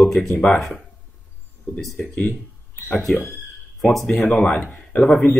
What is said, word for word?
Coloquei aqui embaixo, vou descer aqui, aqui ó, fontes de renda online. Ela vai vir